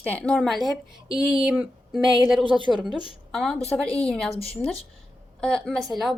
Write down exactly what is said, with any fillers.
İşte normalde hep iyiyim M'leri uzatıyorumdur. Ama bu sefer iyiyim yazmışımdır. Ee, mesela